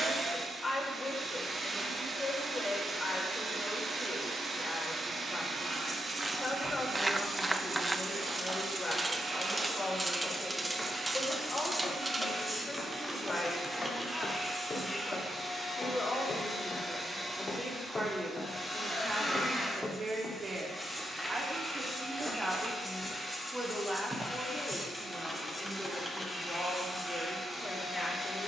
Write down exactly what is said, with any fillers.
I wish that maybe there's a way I could go too, Alice replied, smiling. Tell me about going into the most snowy glasses. I'll make you all a virtual picture. It would also be made crystal bright and hot. She shrugged. We were all itching for a big party event in a cabin at Jerry Bear. I've been pitching this out with you for the last four days, he went on, in with a beady drawl on his very, quite naturally.